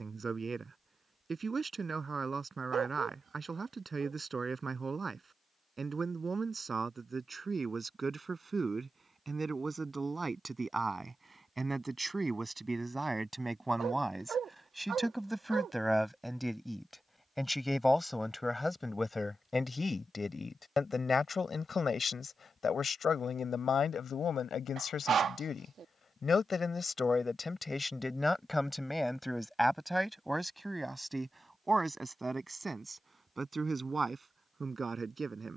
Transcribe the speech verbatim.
Zobeida. If you wish to know how I lost my right eye, I shall have to tell you the story of my whole life. And when the woman saw that the tree was good for food, and that it was a delight to the eye, and that the tree was to be desired to make one wise, she took of the fruit thereof, and did eat. And she gave also unto her husband with her, and he did eat. And the natural inclinations that were struggling in the mind of the woman against her sense of duty. Note that in this story the temptation did not come to man through his appetite, or his curiosity, or his aesthetic sense, but through his wife, whom God had given him.